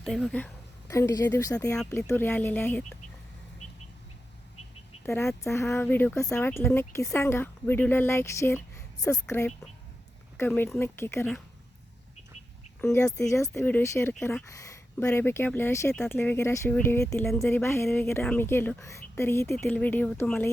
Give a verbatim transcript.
ते बघा थंडीच्या दिवसात हे आपले तुरी आलेले आहेत. तर आजचा हा व्हिडिओ कसा वाटला नक्की सांगा. व्हिडिओला लाईक शेअर सबस्क्राईब कमेंट नक्की करा. जास्तीत जास्त व्हिडिओ शेअर करा. बऱ्यापैकी आपल्याला शेतातले वगैरे असे व्हिडिओ येतील आणि जरी बाहेर वगैरे आम्ही गेलो तरीही तेथील व्हिडिओ तुम्हाला